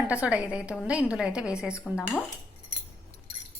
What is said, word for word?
వంట సోడా ఏదైతే ఉందో ఇందులో అయితే వేసేసుకుందాము.